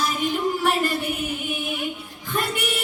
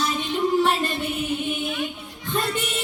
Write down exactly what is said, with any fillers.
ആരിലും മണവേ